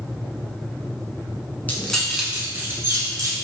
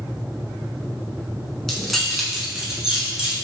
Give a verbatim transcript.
(no speech)